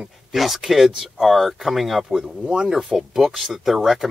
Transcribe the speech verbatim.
These yeah. kids are coming up with wonderful books that they're recommending.